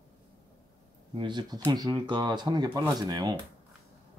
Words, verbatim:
이제 부품 주니까 차는 게 빨라지네요.